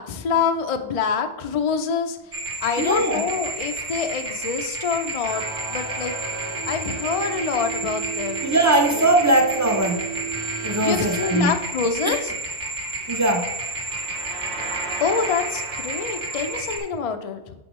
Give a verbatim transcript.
Flower, uh, black roses. I don't know if they exist or not, but like I've heard a lot about them. Yeah, I saw black flower You've roses. seen black roses? Yeah. Oh, that's great. Tell me something about it.